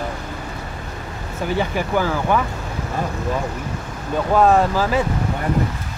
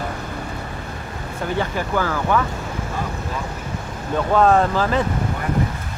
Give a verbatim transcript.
Ça veut dire qu'il y a quoi, un roi? Ah, roi, oui. Le roi Mohamed? Mohamed.